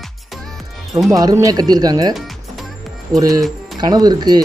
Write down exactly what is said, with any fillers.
ரொம்ப அருமையாக கட்டியிருக்காங்க. ஒரு கனவு இருக்குது